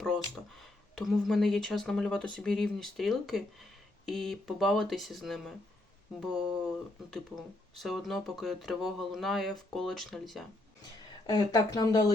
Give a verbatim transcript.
просто. Тому в мене є час намалювати собі рівні стрілки і побавитися з ними. Бо, ну, типу, все одно, поки тривога лунає, в коледж нельзя. Е, так, нам дали